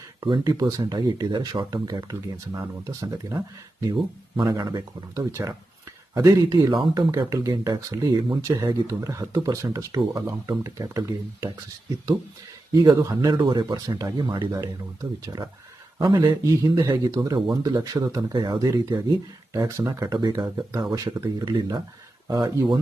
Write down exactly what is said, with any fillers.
Twenty percent ಆಗಿ ಇಟ್ಟಿದ್ದಾರೆ short term capital gains ಅನ್ನುವಂಥ ಸಂಗತಿನ ನೀವು ಮನಗಾಣಬೇಕು ಅನ್ನುವಂಥ ವಿಚಾರ. ಅದೇ ರೀತಿ long term capital gain tax ಅಲ್ಲಿ ಮುಂಚೆ ಹೇಗಿತ್ತು ಅಂದ್ರೆ ಹತ್ತು ಪರ್ಸೆಂಟ್ ಅಷ್ಟು long term capital gain tax ಇತ್ತು. ಈಗ ಅದು ಹನ್ನೆರಡೂವರೆ ಪರ್ಸೆಂಟ್ ಆಗಿ ಮಾಡಿದ್ದಾರೆ ಅನ್ನುವಂಥ ವಿಚಾರ. ಆಮೇಲೆ ಈ ಹಿಂದೆ ಹೇಗಿತ್ತು ಅಂದ್ರೆ ಒಂದು ಲಕ್ಷದ ತನಕ ಯಾವುದೇ ರೀತಿಯಾಗಿ ಟ್ಯಾಕ್ಸ್ ಅನ್ನ ಕಟ್ಟಬೇಕಾದ ಅವಶ್ಯಕತೆ ಇರಲಿಲ್ಲ. ಈ